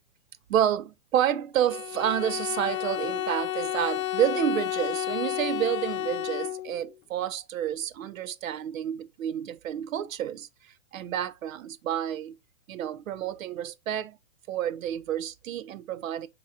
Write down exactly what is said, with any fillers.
Well, part of uh, the societal impact is that building bridges, when you say building bridges, it fosters understanding between different cultures and backgrounds by, you know, promoting respect for diversity and providing